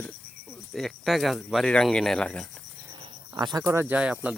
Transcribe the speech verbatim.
একটা গাছ বাড়ির আঙ্গিনায় লাগান, আশা করা যায় আপনাদের